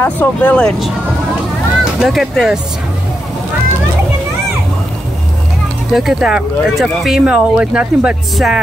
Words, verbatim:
Castle Village. Look at this. Look at that. It's a female with nothing but sand.